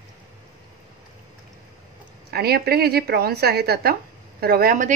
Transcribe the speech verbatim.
आणि आपले हे जे प्रॉन्स आहेत आता रव्यामध्ये